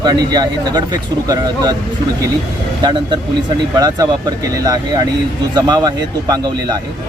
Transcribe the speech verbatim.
लोकांनी जे आहे दगडफेक सुरू कर सुरू केली, त्यानंतर पोलिसांनी बळाचा वापर केलेला आहे आणि जो जमाव आहे तो पांगवलेला आहे।